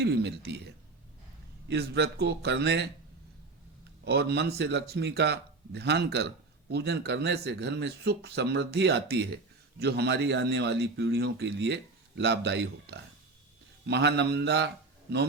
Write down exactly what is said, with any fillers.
भी मिलती है। इस व्रत को करने और मन से लक्ष्मी का ध्यान कर पूजन करने से घर में सुख समृद्धि आती है, जो हमारी आने वाली पीढ़ियों के लिए लाभदायी होता है। महानंदा